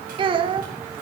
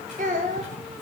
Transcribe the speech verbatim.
Two.